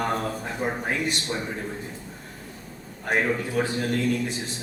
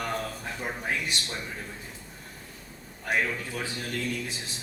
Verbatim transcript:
Uh, I got my English poem today with you. I wrote it originally in English itself.